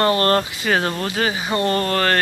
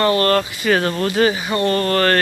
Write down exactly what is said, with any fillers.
Мало акція буде. Ой.